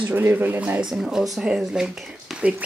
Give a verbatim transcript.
It's really really nice, and also has like big